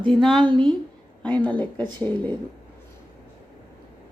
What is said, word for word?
దినాల్ని ఆయన లెక్క చేయలేదు.